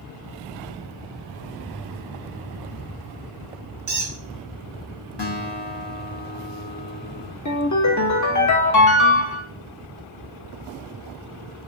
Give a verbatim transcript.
(no speech)